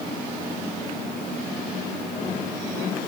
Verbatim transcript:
(no speech)